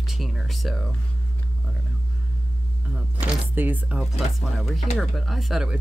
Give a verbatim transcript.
fifteen or so. I don't know. Uh, plus these, oh, plus one over here, but I thought it would